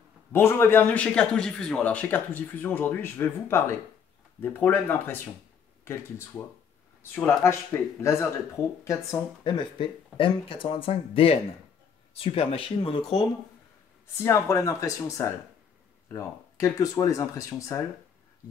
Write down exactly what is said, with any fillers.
Bonjour et bienvenue chez Cartouche Diffusion. Alors chez Cartouche Diffusion aujourd'hui, je vais vous parler des problèmes d'impression, quels qu'ils soient, sur la H P LaserJet Pro quatre cents M F P M quatre cent vingt-cinq D N. Super machine, monochrome. S'il y a un problème d'impression sale, alors quelles que soient les impressions sales,